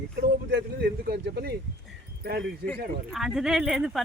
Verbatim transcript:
ఇక్కడ ఓపెన్ చేస్తున్నది ఎందుకు అని చెప్పని ప్యాంట్ చేశాడు.